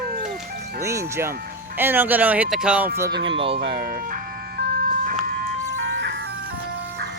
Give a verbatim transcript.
Lean jump. And I'm gonna hit the cone, flipping him over.